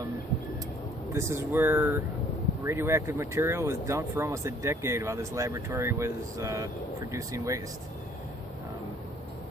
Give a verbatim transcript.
Um, this is where radioactive material was dumped for almost a decade while this laboratory was uh, producing waste. Um,